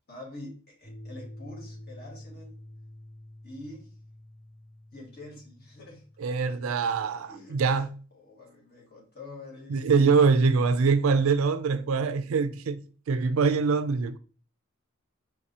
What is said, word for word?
Papi, e- el Spurs, el Arsenal y, y el Chelsea. Verdad. Ya. Oh, papi, me costó, marica. Dije yo, chico, así que cuál de Londres, cuál, qué, qué, qué equipo hay en Londres. Yo,